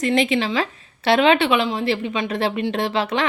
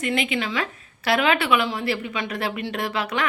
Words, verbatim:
இன்றைக்கி நம்ம கருவாட்டு குழம்பு வந்து எப்படி பண்ணுறது அப்படின்றத பார்க்கலாம்.